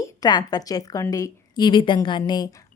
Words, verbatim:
Transfer చేసుకోండి. ఈ విధంగానే